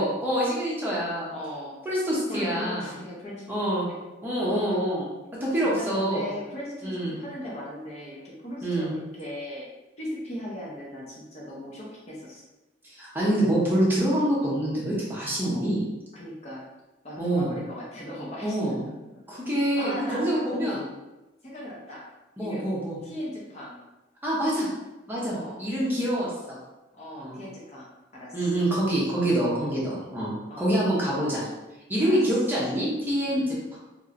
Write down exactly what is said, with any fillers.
어 시그니처야. 프레스토스트야. 어. 어어어. 아 더 필요 없어. 음. 음. 아니 근데 뭐 별로 들어간 것도 없는데 왜 이렇게 맛있니? 어. 어. 그게 그 거기서 보면 뭐 뭐 뭐. 아 맞아. 맞아. 이름 귀여웠어. 어. 음음. 거기, 거기 넣어, 거기 넣어. 어. 거기 한번 가 보자. 이름이 귀엽지 않니? 티엔즈파.